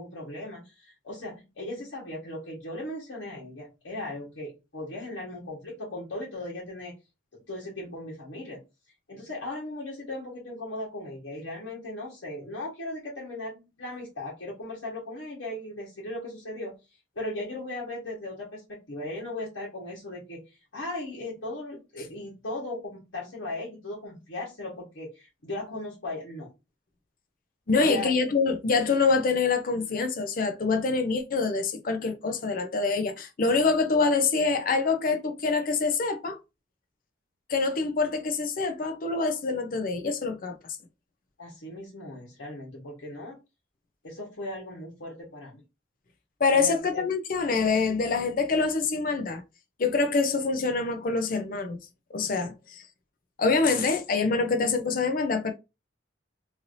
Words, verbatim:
problema. O sea, ella sí sabía que lo que yo le mencioné a ella era algo que podría generarme un conflicto con todo y todo ella tiene todo ese tiempo en mi familia. Entonces, ahora mismo yo sí estoy un poquito incómoda con ella y realmente no sé, no quiero de que terminar la amistad, quiero conversarlo con ella y decirle lo que sucedió, pero ya yo lo voy a ver desde otra perspectiva, ya yo no voy a estar con eso de que, ay, eh, todo eh, y todo contárselo a ella y todo confiárselo porque yo la conozco a ella, no, No, y es que ya, ya tú, ya tú no vas a tener la confianza, o sea, tú vas a tener miedo de decir cualquier cosa delante de ella. Lo único que tú vas a decir es algo que tú quieras que se sepa, que no te importe que se sepa, tú lo vas a decir delante de ella, eso es lo que va a pasar. así mismo es realmente, porque no, eso fue algo muy fuerte para mí. Pero Y eso que te así, mencioné de, de la gente que lo hace sin maldad, yo creo que eso funciona más con los hermanos. O sea, obviamente hay hermanos que te hacen cosas de maldad,